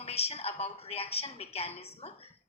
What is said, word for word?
information about reaction mechanism